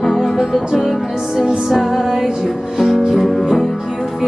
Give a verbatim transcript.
But the darkness inside you can make you feel